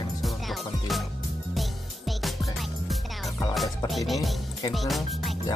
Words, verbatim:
cancel untuk continue. Oke. Nah, kalau ada seperti ini cancel, jangan